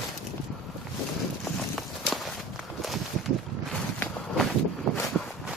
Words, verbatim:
(no speech)